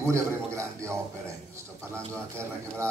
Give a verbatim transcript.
avremo grandi opere. Sto parlando di una terra che avrà